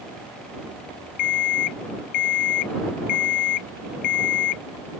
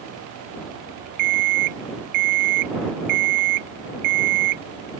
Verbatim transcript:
(no speech)